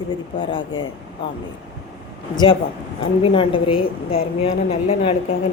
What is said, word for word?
ஆசீர்வதிப்பாராக. ஆமென். ஜெபம். அன்பின் ஆண்டவரே, இந்த அருமையான நல்ல நாளுக்காக